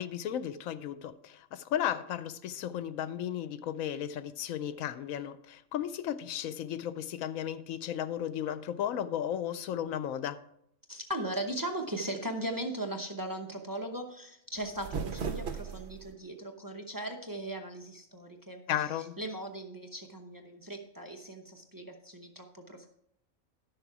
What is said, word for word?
Hai bisogno del tuo aiuto. A scuola parlo spesso con i bambini di come le tradizioni cambiano. Come si capisce se dietro questi cambiamenti c'è il lavoro di un antropologo o solo una moda? Allora, diciamo che se il cambiamento nasce da un antropologo, c'è stato uno studio approfondito dietro, con ricerche e analisi storiche. Chiaro? Le mode invece cambiano in fretta e senza spiegazioni troppo profonde.